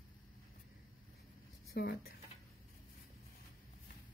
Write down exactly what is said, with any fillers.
So вот.